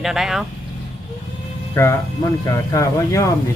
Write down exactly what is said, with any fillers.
แนวใดเอาก็มันก็ถ้าว่าย่อมนี่